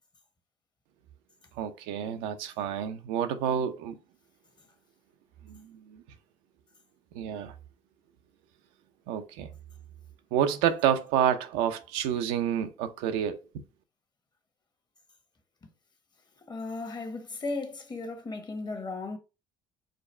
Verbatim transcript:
Okay, that's fine. What about, yeah, okay. What's the tough part of choosing a career? Uh, I would say it's fear of making the wrong